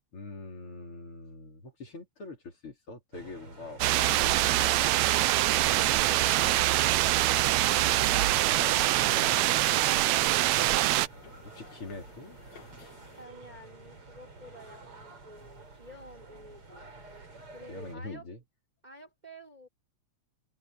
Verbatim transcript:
음 혹시 힌트를 줄 수 있어? 되게 뭔가 혹시 김혜수? 아니 아니 그것보다 약간 그 귀여운 이미지. 귀여운 그리고 아역 이미지? 아역 배우